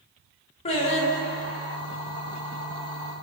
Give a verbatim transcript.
Breathe in.